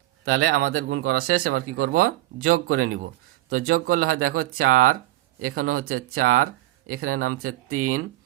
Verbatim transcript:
তাহলে আমাদের গুণ করা শেষ। এবার কি করব, যোগ করে নিব। তো যোগ করলে হয় দেখো চার, এখানে হচ্ছে চার, এখানে নামছে তিন,